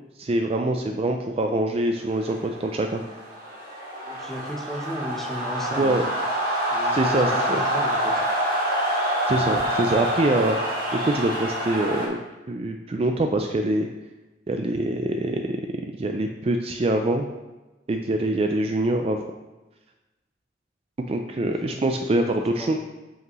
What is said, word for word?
C'est vraiment c'est vraiment pour arranger selon les emplois du temps de chacun. Il n'y a que trois jours où ils sont dans ça. Ouais, c'est ça, c'est ça. C'est ça, c'est ça. Après, euh, le coach doit rester euh, plus, plus longtemps parce qu'il y a les, il y a les, il y a les petits avant et il y a les, il y a les juniors avant. Donc, euh, je pense qu'il doit y avoir d'autres choses.